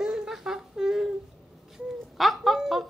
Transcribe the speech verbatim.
Ha ha ha.